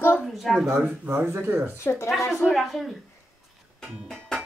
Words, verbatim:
भाउजू चाहिँ के गर्छ?